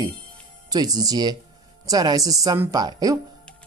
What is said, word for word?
最直接。再来是三百，哎呦，